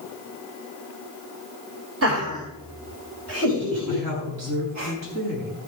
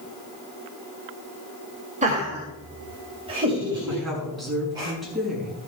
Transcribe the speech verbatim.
I have observed you today.